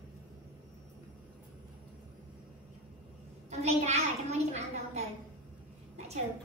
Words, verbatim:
Trong lên cái ở trong mỗi cái mà ăn đâu từ lại trừ